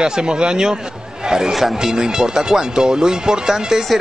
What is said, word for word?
Hacemos daño. Para el Santi no importa cuánto, lo importante es ser